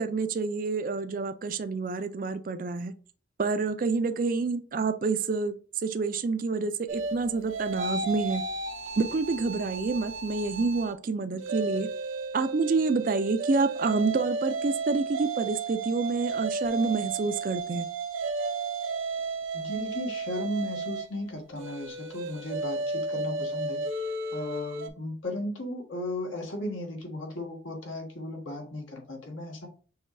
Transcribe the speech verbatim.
करने चाहिए अ, जब आपका शनिवार-इतवार पड़ रहा है। पर कहीं न कहीं आप इस सिचुएशन की वज़ह से इतना ज़्यादा तनाव में हैं, बिल्कुल भी घबराइए मत, मैं यहीं हूँ आपकी मदद के लिए। आप मुझे ये बताइए कि आप आम तौर पर किस तरीके की परिस्थितियों में अ, शर्म महसूस करते हैं? जी देखिए, शर्म महसूस नहीं करता मैं वैसे तो, मुझे बातचीत करना पसंद है। अ, उम, परंतु अ, ऐसा भी नहीं है देखिए बहुत लोगों को होता है कि वो लोग बात नहीं कर पाते, मैं ऐसा